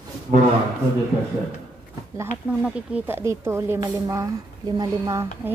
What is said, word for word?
Lahat ng nakikita dito, lima-lima, lima-lima.